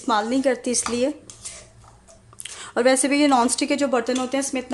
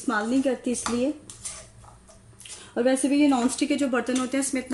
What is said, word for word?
इस्तेमाल नहीं करती इसलिए। और वैसे भी ये नॉन स्टिक के जो बर्तन होते हैं इसमें